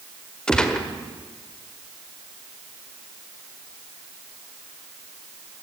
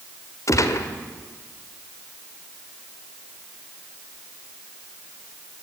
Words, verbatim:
(no speech)